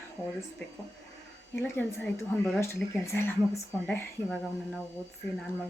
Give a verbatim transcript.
ಓದಿಸ್ಬೇಕು. ಎಲ್ಲ ಕೆಲಸ ಆಯಿತು. ಅವ್ನು ಬರೋ ಅಷ್ಟರಲ್ಲಿ ಕೆಲಸ ಎಲ್ಲ ಮುಗಿಸ್ಕೊಂಡೆ. ಇವಾಗ ಅವನನ್ನು ಓದಿಸಿ ನಾನು